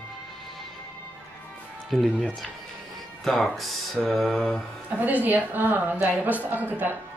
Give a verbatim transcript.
Или нет? Так, с... А подожди, а, да, это просто, а как это?